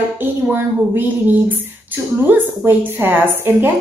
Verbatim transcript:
anyone who really needs to lose weight fast and get